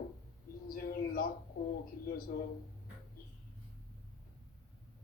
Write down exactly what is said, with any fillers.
인생을 낳고 길러서